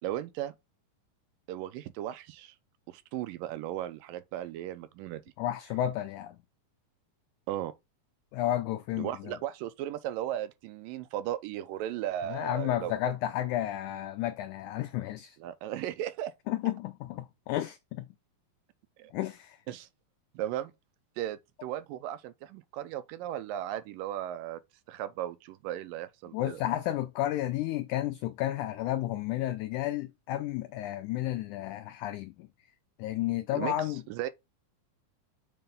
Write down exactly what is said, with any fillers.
لو انت واجهت وحش اسطوري بقى، اللي هو الحاجات بقى اللي هي المجنونه دي. وحش بطل يعني. اه أواجهه فين وح... لا بالظبط؟ وحش اسطوري مثلا اللي هو تنين فضائي لا يا عم غوريلا لو. افتكرت حاجة مكنة يعني ماشي. لا. تمام. ت- تواجهه بقى عشان تحمي القرية وكده، ولا عادي اللي هو تستخبى وتشوف بقى ايه اللي هيحصل بص، وكده؟ حسب القرية دي كان سكانها أغلبهم من الرجال أم آه، من الحريم، لأن طبعا. ميكس زي.